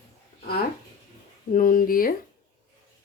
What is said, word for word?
আর নুন দিয়ে